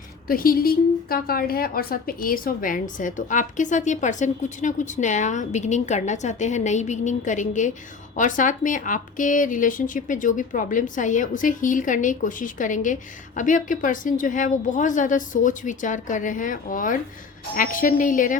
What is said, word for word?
तो हीलिंग का कार्ड है और साथ में एस ऑफ वैंड्स है। तो आपके साथ ये पर्सन कुछ ना कुछ नया बिगिनिंग करना चाहते हैं, नई बिगिनिंग करेंगे और साथ में आपके रिलेशनशिप में जो भी प्रॉब्लम्स आई है उसे हील करने की कोशिश करेंगे। अभी आपके पर्सन जो है वो बहुत ज़्यादा सोच विचार कर रहे हैं और एक्शन नहीं ले रहे हैं।